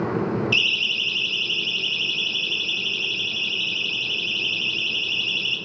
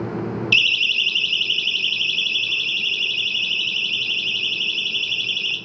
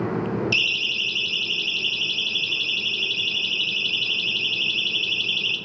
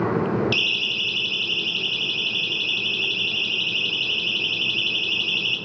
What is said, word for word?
(no speech)